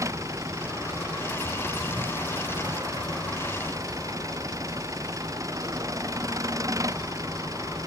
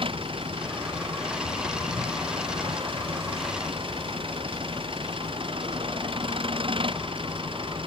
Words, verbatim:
(no speech)